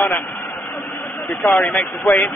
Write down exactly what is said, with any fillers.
Bakari makes his way into